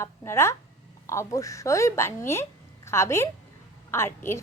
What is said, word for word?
আপনারা অবশ্যই বানিয়ে খাবেন আর এর